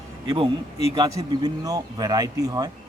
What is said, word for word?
এবং এই গাছের বিভিন্ন ভ্যারাইটি হয়,